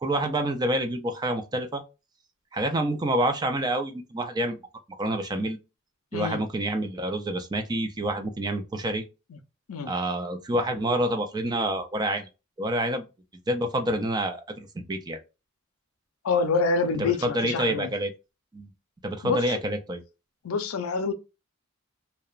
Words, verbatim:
كل واحد بقى من زمايلي بيطبخ حاجه مختلفه. حاجات انا ممكن ما بعرفش اعملها قوي، ممكن واحد يعمل مك- مكرونه بشاميل، في واحد امم. ممكن يعمل رز بسمتي، في واحد ممكن يعمل كشري. امم. آه في واحد مره طبخ لنا ورق عنب. ورق عنب بالذات بفضل ان انا اكله في البيت يعني. اه، الورق عنب انت البيتي بتفضل ايه مفيش احلى طيب منه. اكلات؟ انت بتفضل ايه بص اكلات طيب؟ بص انا اغلب